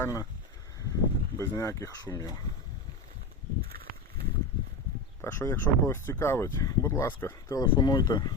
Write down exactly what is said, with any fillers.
без ніяких шумів. Так що, якщо когось цікавить, будь ласка, телефонуйте.